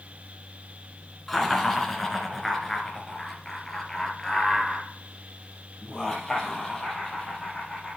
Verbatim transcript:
(no speech)